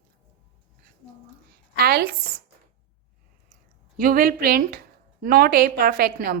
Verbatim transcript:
Else you will print not a perfect number.